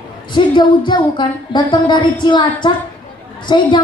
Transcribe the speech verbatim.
Saya jauh-jauh kan datang dari Cilacap, saya